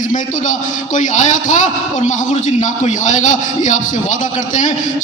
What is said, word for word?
में तो ना कोई आया था और महागुरु जी ना कोई आएगा, ये आपसे वादा करते हैं।